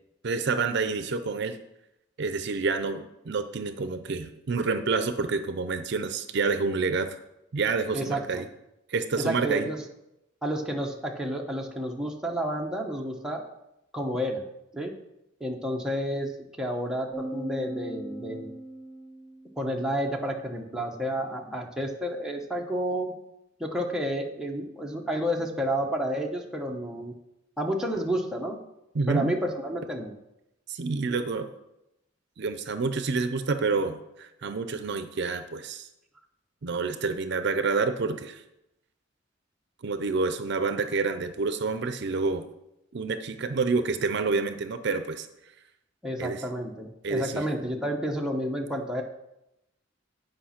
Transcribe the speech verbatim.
Pues esta banda inició con él, es decir, ya no, no tiene como que un reemplazo porque como mencionas, ya dejó un legado, ya dejó su marca ahí, Exacto. esta es su Exacto. marca ahí. Los, a los que nos, a que lo- a los que nos gusta la banda, nos gusta como era, ¿sí? Entonces, que ahora traten de, de- de ponerla a ella para que reemplace a, a- a Chester es algo, yo creo que es, es algo desesperado para ellos, pero no, a muchos les gusta, ¿no? Pero a mí Ujú. personalmente no. Sí, luego, digamos, a muchos sí les gusta, pero a muchos no, y ya pues no les termina de agradar porque, como digo, es una banda que eran de puros hombres y luego una chica, no digo que esté mal, obviamente no, pero pues, es, Exactamente, es decir, exactamente. Yo también pienso lo mismo en cuanto a